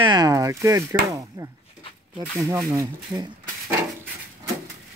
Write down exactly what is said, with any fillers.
Yeah, good girl. Here, let me help me. Okay.